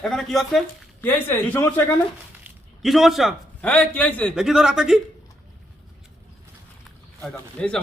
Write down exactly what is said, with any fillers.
এখানে কি আছে? কি হইছে? কি সমস্যা এখানে? কি সমস্যা? হ্যাঁ কি হইছে? দেখি তোর হাতে কি? এই দেখো।